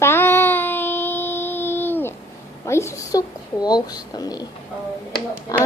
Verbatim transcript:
Bye. Why is it so close to me? Um,